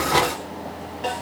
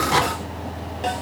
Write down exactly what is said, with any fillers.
(no speech)